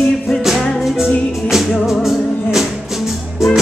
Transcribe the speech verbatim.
Fidelity in your